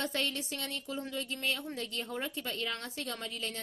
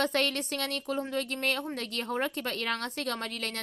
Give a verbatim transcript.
Say listing and equal hum dogi me hum the gi hora kiba iranga siga mari